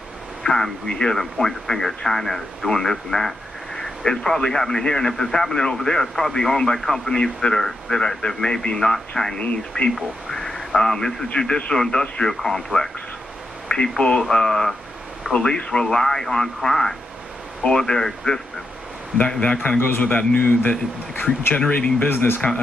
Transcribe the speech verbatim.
times we hear them point the finger at China doing this and that. It's probably happening here, and if it's happening over there, it's probably owned by companies that are that are that may be not Chinese people. Um, it's a judicial-industrial complex. People, uh, police rely on crime for their existence. That that kind of goes with that new that generating business.